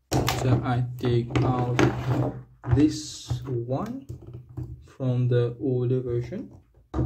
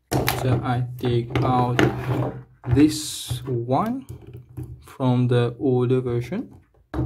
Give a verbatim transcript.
So I take out this one from the older version